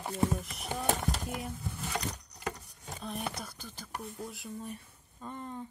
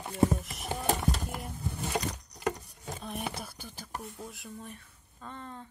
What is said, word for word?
для лошадки. А это кто такой, боже мой? А,